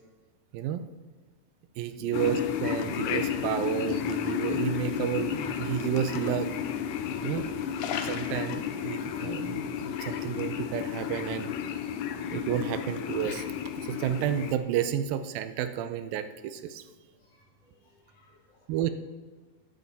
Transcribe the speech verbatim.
You know, he gave us strength, he gave us power, he give he make our he give us luck. You know, sometimes we um, something going to bad happen and it won't happen to us. So sometimes the blessings of Santa come in that cases. So